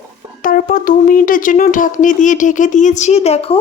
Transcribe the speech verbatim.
তারপর দু মিনিটের জন্য ঢাকনি দিয়ে ঢেকে দিয়েছি। দেখো